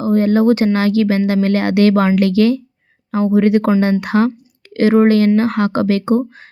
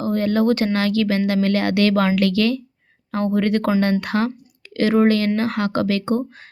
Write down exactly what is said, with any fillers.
ಎಲ್ಲವೂ ಚೆನ್ನಾಗಿ ಬೆಂದ ಮೇಲೆ ಅದೇ ಬಾಣಲೆಗೆ ನಾವು ಹುರಿದುಕೊಂಡಂತಹ ಈರುಳ್ಳಿಯನ್ನು ಹಾಕಬೇಕು.